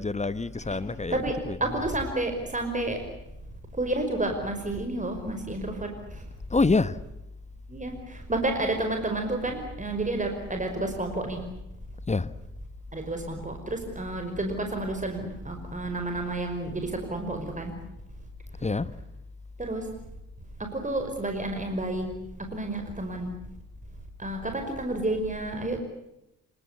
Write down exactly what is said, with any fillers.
belajar lagi ke sana kayak Tapi gitu aku tuh sampai sampai kuliah juga masih ini loh, masih introvert. Oh iya. Iya. Bahkan ada teman-teman tuh kan, ya, jadi ada ada tugas kelompok nih. Ya. Ada tugas kelompok. Terus uh, ditentukan sama dosen uh, nama-nama yang jadi satu kelompok gitu kan. Ya. Terus aku tuh sebagai anak yang baik, aku nanya ke teman, uh, kapan kita ngerjainnya? Ayo